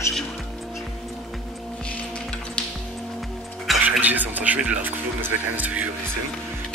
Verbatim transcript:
Wahrscheinlich ist unser Schwindel aufgeflogen, dass wir keines durchführig sind.